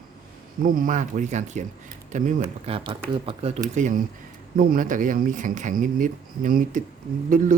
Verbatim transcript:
นุ่มมากวิธีการเขียนจะไม่เหมือนปากกาปาร์เกอร์ปาร์เกอร์ตัวนี้ก็ยังนุ่มนะแต่ก็ยังมีแข็งๆนิดๆยังมีติดลื่